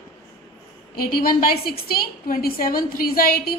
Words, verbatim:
eighty-one by sixty, twenty-seven threes are eighty-one.